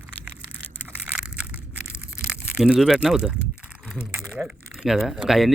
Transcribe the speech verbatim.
నిన్ను చూపెట్టినా వద్దా కదా అవన్నీ